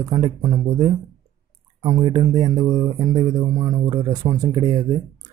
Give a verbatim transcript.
Contact பண்ணும்போது அவங்ககிட்டேருந்து எந்த எந்த விதமான ஒரு ரெஸ்பான்ஸும் கிடையாது.